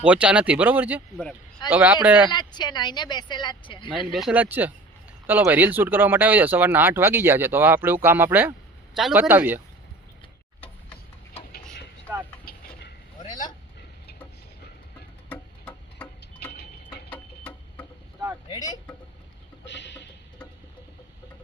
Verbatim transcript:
પોચા નથી, બરોબર છે? બરાબર. તો હવે આપણે નાઈને બેસેલા જ છે, નાઈને બેસેલા જ છે. ચલો ભાઈ, રીલ શૂટ કરવા માટે આવી જાય. સવારના આઠ વાગી ગયા છે, તો આપણે એવું કામ આપણે બતાવીએ. રેડી?